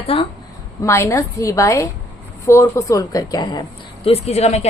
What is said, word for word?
था minus three by four को solve करके आया है, तो इसकी जगह मैं क्या